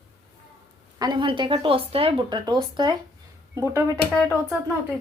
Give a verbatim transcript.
आणि म्हणते का टोस्ट आहे, बुट टोस्ट आहे. बुट बिट काय टोचत नव्हती